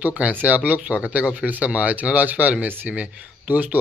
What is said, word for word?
तो कैसे आप लोग, स्वागत है फिर से हमारे चैनल राजफायर मेसी में। दोस्तों